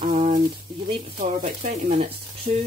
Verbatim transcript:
and you leave it for about twenty minutes to prune.